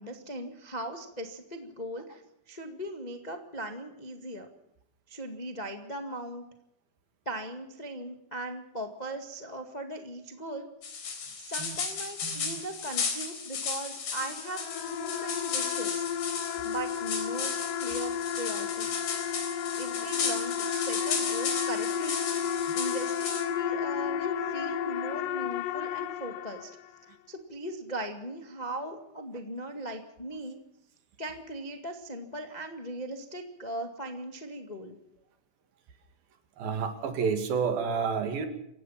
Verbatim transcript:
understand how specific goal should we make up planning easier. Should we write the amount, time frame, and purpose uh, for the each goal? Sometimes I feel the confused because I have too many wishes but no clear priorities. If we learn to set a goal correctly, investing we, uh, will feel more meaningful and focused. So please guide me how a beginner like me can create a simple and realistic uh, financially goal. Uh, okay, so uh, you